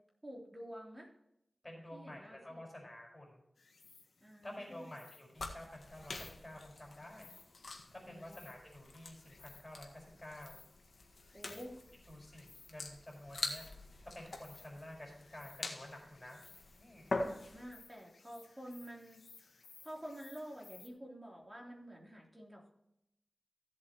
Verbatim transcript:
ผูกดวงนะเป็นดวงใหม่แล้วก็วาสนาคุณถ้าเป็นดวงใหม่จะอยู่ที่ เก้าพันเก้าร้อยเก้าสิบเก้า ผมจำได้ถ้าเป็นวาสนาจะอยู่ที่ สี่พันเก้าร้อยเก้าสิบเก้า โอ้คิดดูสิเงินจำนวนนี้ถ้าเป็นคนชั้นล่างกับชั้นกลางก็ถือว่าหนักอยู่นะมากแต่พอคนมันพอคนมันโลภอะอย่างที่คุณบอกว่ามันเหมือนหากินกับ